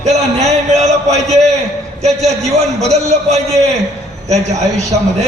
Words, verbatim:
त्याला न्याय मिळाला पाहिजे, त्याचं जीवन बदललं पाहिजे, त्याच्या आयुष्यामध्ये